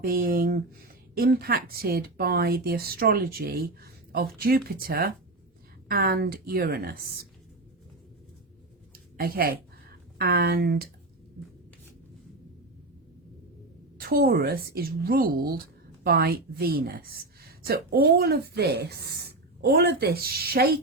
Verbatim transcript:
being impacted by the astrology of Jupiter and Uranus. Okay, and Taurus is ruled by Venus. So all of this, all of this shaking